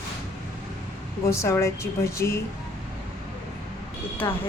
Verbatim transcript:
गोसावळ्याची भजी इथं आहे.